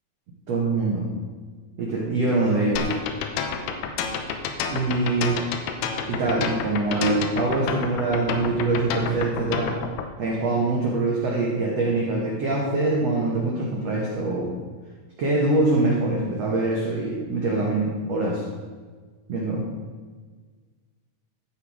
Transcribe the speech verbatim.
Todo el mundo. Y te y yo era uno de ellos. Y, y tal, y como el pavo este no era muy youtuber, super etcétera, también jugaba mucho por buscar y decía técnicas de qué hacer cuando te encuentras contra esto, o qué dúos son mejores. Empezaba a ver eso y me tiraba también horas viendo.